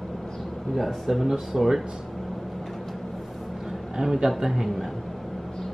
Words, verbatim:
We got Seven of Swords. And we got the Hangman.